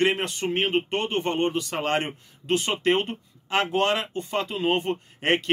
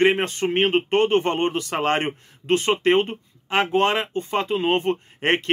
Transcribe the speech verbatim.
Grêmio assumindo todo o valor do salário do Soteldo. Agora, o fato novo é que